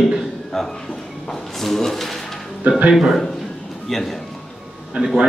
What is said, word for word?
啊，子 the paper 砚台 and the